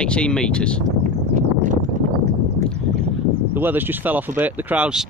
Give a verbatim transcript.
eighteen metres. The weather's just fell off a bit, the crowd's